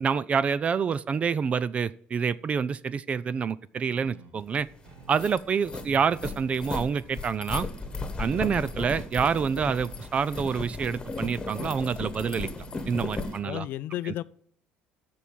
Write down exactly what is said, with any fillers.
நம்ம யார் ஏதாவது ஒரு சந்தேகம் வருது. இத எப்படி வந்து சரி செய்றதுன்னு நமக்கு தெரியலன்னு வச்சுக்கோங்களேன். அதுல போய் யாருக்கு சந்தேகமோ அவங்க கேட்டாங்கன்னா, அந்த நேரத்துல யார் வந்து அத சார்ந்த ஒரு விஷயம் எடுத்து பண்ணியிருக்காங்களோ, அவங்க அதுல பதில் அளிக்கலாம். இந்த மாரி அதாவது பண்ணலாம். எந்த அப்படின்னு. வித